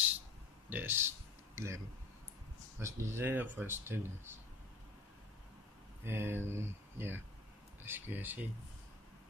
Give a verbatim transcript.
this lamp was designed for students, and yeah, as you can see,